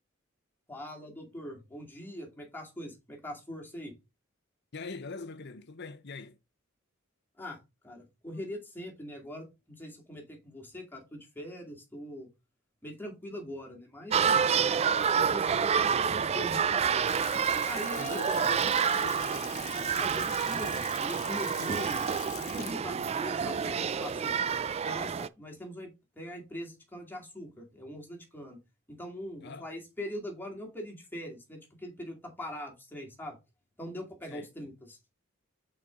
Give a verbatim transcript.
Fala, doutor. Bom dia. Como é que tá as coisas? Como é que tá as forças aí? E aí, beleza, meu querido? Tudo bem? E aí? Ah, cara, correria de sempre, né? Agora, não sei se eu comentei com você, cara, tô de férias, tô meio tranquilo agora, né? Mas eu tô querendo sair um pouco assim, fazer um filme, um filmezinho, aqui pra frente, sabe como é que eu faço? É, nós, nós temos uma, tem a empresa de cana-de-açúcar, é uma usina de cana. Então, não, vou Aham, falar, esse período agora não é um período de férias, né? Tipo aquele período que tá parado, os três, sabe? Então deu pra pegar os sei. trinta.